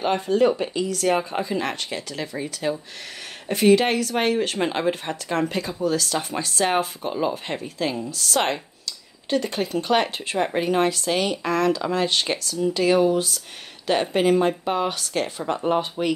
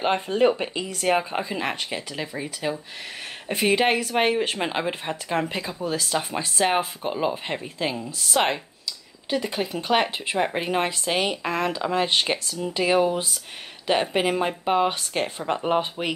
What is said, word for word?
life a little bit easier. I couldn't actually get a delivery till a few days away, which meant I would have had to go and pick up all this stuff myself. I've got a lot of heavy things. So I did the click and collect, which worked really nicely, and I managed to get some deals that have been in my basket for about the last week